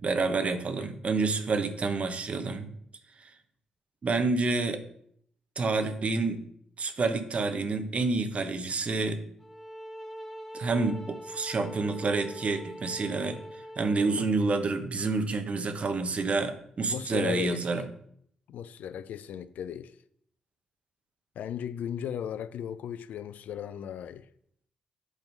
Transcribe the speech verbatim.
Beraber yapalım. Önce Süper Lig'den başlayalım. Bence tarihin Süper Lig tarihinin en iyi kalecisi hem o şampiyonluklara etki etmesiyle hem de uzun yıllardır bizim ülkemizde kalmasıyla Muslera'yı Muslera değil. yazarım. Muslera kesinlikle değil. Bence güncel olarak Livakovic bile Muslera'dan daha iyi.